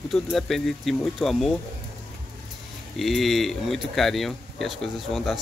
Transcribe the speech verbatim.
Tudo depende de muito amor e muito carinho, que as coisas vão dar